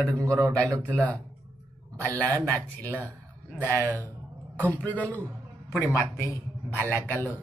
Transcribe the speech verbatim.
Dialogue थिला भला नाचिल खुंपी देलु पुणी मते भाला कलु।